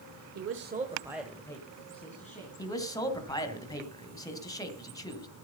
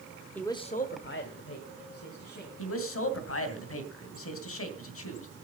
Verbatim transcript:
He was sole proprietor of the paper. He was sole proprietor of the paper. He says to shape is to choose.